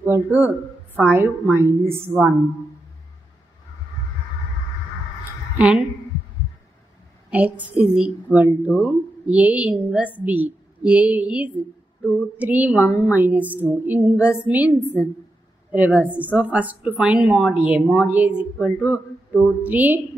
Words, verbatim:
equal to five minus one, and x is equal to A inverse B. A is two, three, one minus two. Inverse means reverse. So first to find mod A. Mod A is equal to two, three,